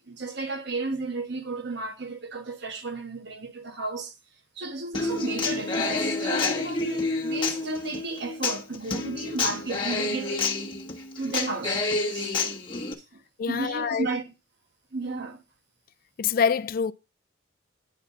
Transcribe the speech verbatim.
Just like our parents, they literally go to the market, they pick up the fresh one and they bring it to the house. So this is this is major difference. They still take the effort to go to the market and bring it to their house. Yeah, We use my yeah. it's very true.